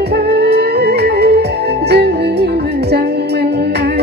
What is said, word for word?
(no speech)